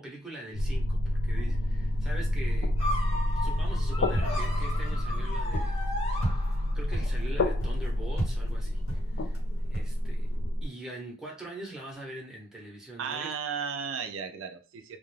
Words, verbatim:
película del cinco, porque dice, sabes que vamos a suponer que, que este año salió la de, creo que salió la de Thunderbolts o algo así, este, y en cuatro años la vas a ver en, en televisión. Ah, ¿no? Ya, claro, sí, sí.